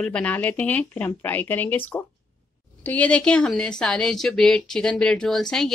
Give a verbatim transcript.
बना लेते हैं, फिर हम फ्राई करेंगे इसको। तो ये देखें, हमने सारे जो ब्रेड चिकन ब्रेड रोल्स हैं